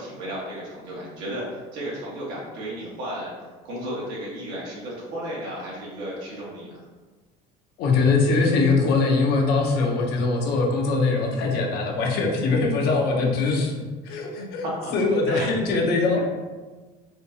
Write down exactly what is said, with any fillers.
体会到这个成就感？你觉得这个成就感对于你换工作的这个意愿是一个拖累呢，还是一个驱动力呢？我觉得其实是一个拖累，因为当时我觉得我做的工作内容太简单了，完全匹配不上我的知识，所以我才觉得要